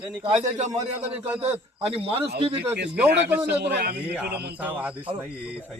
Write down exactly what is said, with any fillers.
कायद्याच्या मर्यादा बी कळतात आणि माणुसकी बी कळते. एवढं कळून